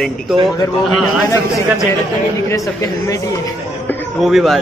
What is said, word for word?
तो अगर वो किसी का चेहरे तो नहीं दिख रहे, सबके हेलमेट ही है वो भी बात